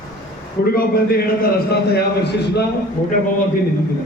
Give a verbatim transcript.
कुडगावपर्यंत येण्याचा रस्ता आता या वर्षी सुद्धा मोठ्या प्रमाणात निधी दिला.